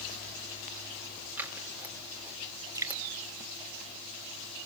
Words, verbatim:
(no speech)